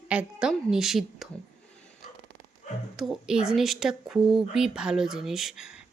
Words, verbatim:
একদম নিষিদ্ধ। তো এই জিনিসটা খুবই ভালো জিনিস।